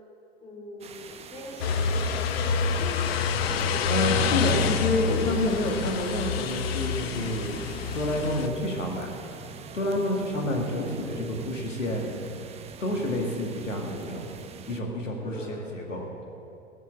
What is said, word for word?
哆啦 A 梦的剧场版，哆啦 A 梦剧场版整体的这个故事线都是类似于这样的一种一种一种故事线的结构。